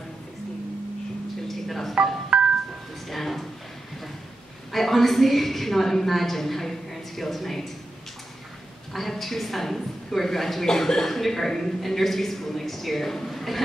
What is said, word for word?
sixteen. I'm just going to take that off the stand. I honestly cannot imagine how your parents feel tonight. I have two sons who are graduating from kindergarten and nursery school next year.